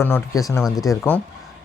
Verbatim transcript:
நோட்டிஃபிகேஷனில் வந்துகிட்டே இருக்கும்.